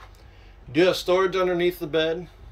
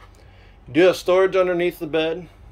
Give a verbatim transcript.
You do have storage underneath the bed.